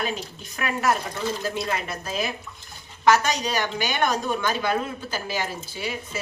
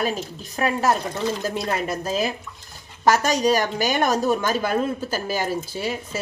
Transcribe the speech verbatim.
இன்னைக்கு டிஃப்ரெண்ட்டாக இருக்கட்டும்னு இந்த மீன் வாங்கிட்டு வந்தேன். பார்த்தா இது மேலே வந்து ஒரு மாதிரி வலுவழுப்பு தன்மையாக இருந்துச்சு.